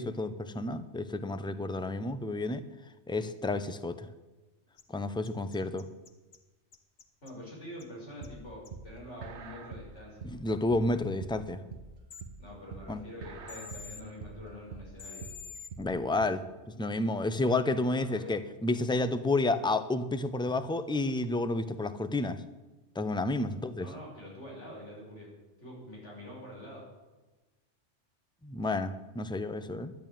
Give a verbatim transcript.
sobre todo en persona, que es el que más recuerdo ahora mismo, que me viene, es Travis Scott, cuando fue su concierto. Bueno, pues yo te digo en persona, tipo, tenerlo a un metro de distancia. Lo tuvo a un metro de distancia. No, pero me bueno. refiero que estés caminando a la misma altura en un escenario. Da igual, es lo mismo. Es igual que tú me dices que viste salir a Topuria a un piso por debajo y luego lo viste por las cortinas. Estás en las mismas, entonces. No, no, que lo tuve al lado de la Topuria. Tipo, me caminó por al lado. Bueno, no sé yo eso, ¿eh?